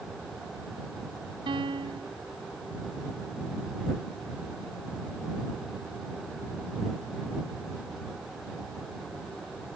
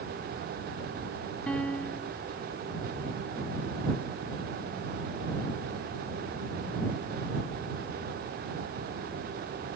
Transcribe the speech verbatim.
(no speech)